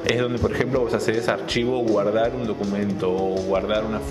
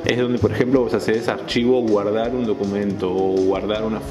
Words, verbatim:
Es donde, por ejemplo, vos haces archivo, guardar un documento o guardar una